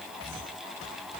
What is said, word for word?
(no speech)